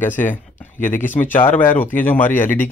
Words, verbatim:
कैसे, ये देखिए इसमें चार वायर होती है जो हमारी एलईडी